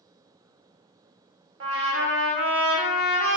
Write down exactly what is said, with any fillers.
(no speech)